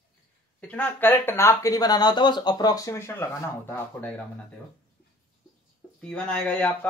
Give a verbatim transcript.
इतना करेक्ट नाप के लिए बनाना होता है, बस अप्रोक्सीमेशन लगाना होता है आपको डायग्राम बनाते हो। पी वन आएगा ये आपका